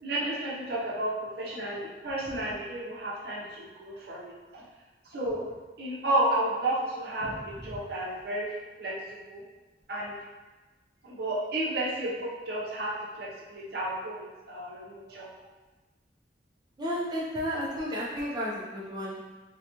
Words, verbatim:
let me let me talk about professionally. Personally, I don't even have time to grow from it. So, in all, I would love to have a job that's very flexible, and but if let's say both jobs have the flexibility, I'll go with a remote job. Yeah, I think that I think I think that's a good one.